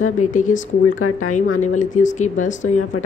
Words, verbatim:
बेटे के स्कूल का टाइम आने वाली थी उसकी बस, तो यहाँ